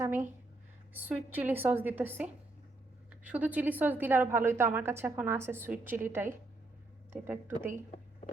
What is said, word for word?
আমি sweet chilli sauce দিতেছি। শুধু চিলি সস দিলে আরও ভালোই, তো আমার কাছে এখন আছে সুইট চিলিটাই, তো এটা একটু দিই।